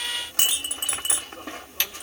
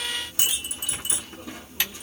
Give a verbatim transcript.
(no speech)